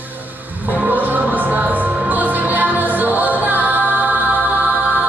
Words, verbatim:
Боже,